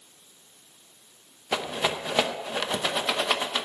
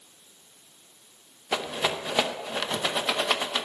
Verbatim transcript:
(no speech)